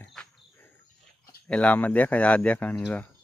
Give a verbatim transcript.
એટલે આમાં દેખાય આ દેખાણી